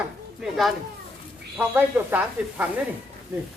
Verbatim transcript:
นี่อาจารย์ทำไว้เกือบสามสิบถังนี่นี่